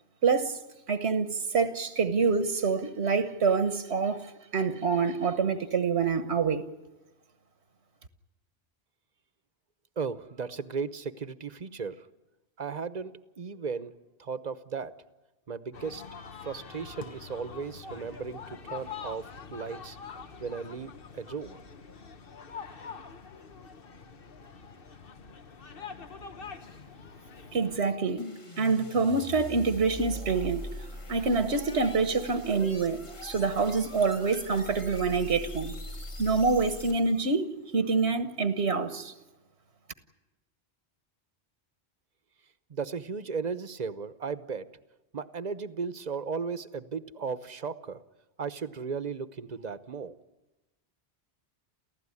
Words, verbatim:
Plus, I can set schedules so light turns off and on automatically when I'm away. Oh, that's a great security feature. I hadn't even thought of that. My biggest frustration is always remembering to turn off lights when I leave a room. Exactly. And the thermostat integration is brilliant. I can adjust the temperature from anywhere, so the house is always comfortable when I get home. No more wasting energy heating an empty house. That's a huge energy saver, I bet. My energy bills are always a bit of shocker. I should really look into that more.